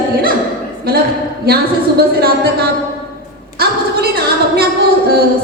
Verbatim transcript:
है ना, मतलब यहाँ से सुबह से रात तक आप आप मुझे बोलिए ना, आप अपने आप को